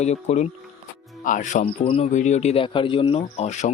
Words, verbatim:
যোগাযোগ করুন। আর সম্পূর্ণ ভিডিওটি দেখার জন্য অসংখ্য